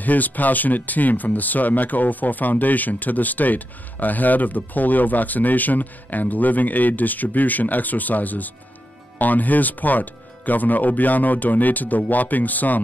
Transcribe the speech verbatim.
his passionate team from the Sir Emeka Ofor Foundation to the state ahead of the polio vaccination and living aid distribution exercises. On his part, Governor Obiano donated the whopping sum